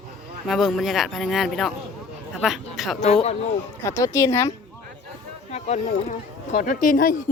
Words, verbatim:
มาเบิ่งบรรยากาศภายในงานพี่น้องครับปะข่าวโต๊ะข่าวโต๊ะจีนครับมาก่อนหมูขอโต๊ะจีนเฮ้ย